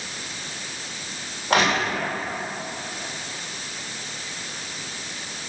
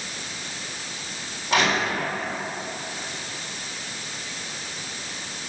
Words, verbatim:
(no speech)